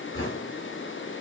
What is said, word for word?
(no speech)